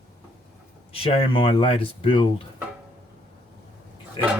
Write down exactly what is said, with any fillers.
show you my latest build.